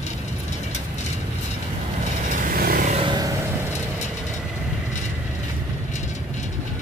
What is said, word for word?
(no speech)